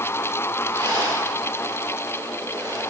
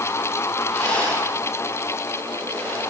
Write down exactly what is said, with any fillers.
(no speech)